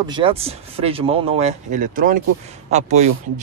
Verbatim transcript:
objetos, freio de mão não é eletrônico, apoio de